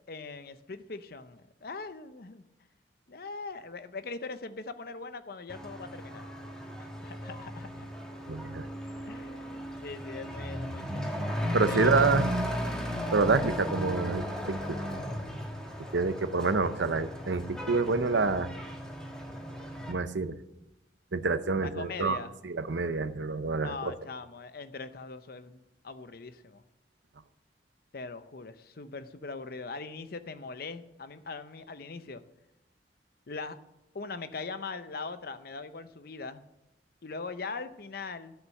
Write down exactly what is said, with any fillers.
En Split Fiction. Ah, ah, ve, ve que la historia se empieza a poner buena cuando ya el juego va a terminar. Sí, sí, es mi... Pero sí da... Pero da quizá como Invictus. De que por lo menos, o sea, la, en Invictus es bueno la... ¿Cómo decir? La interacción la entre comedia. Los dos. Sí, la comedia entre los dos. No, chamo, entre estas dos es aburridísimo. No. Te lo juro, es súper, súper aburrido. Al inicio te molesta, a mí, a mí al inicio, la, una me caía mal, la otra me daba igual su vida. Y luego ya al final,